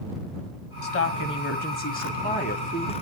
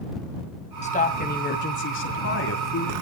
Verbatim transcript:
Stock an emergency supply of food.